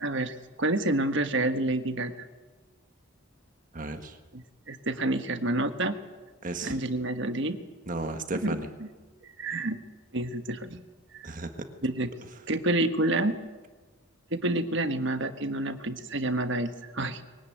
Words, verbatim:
A ver, ¿cuál es el nombre real de Lady Gaga? A ver. Stephanie Germanotta, Es. Angelina Jolie. No, Stephanie. Sí, es Stephanie. Dice, ¿qué película, qué película animada tiene una princesa llamada Elsa? Ay,